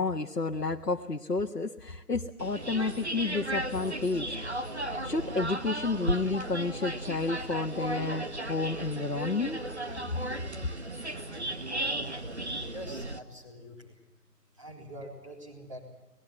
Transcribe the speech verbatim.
noise or lack of resources is automatically disadvantaged. Should education really punish a child for their home environment? Yes, absolutely. And you are touching that